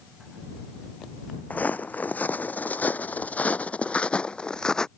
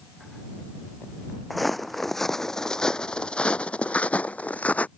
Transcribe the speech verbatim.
(no speech)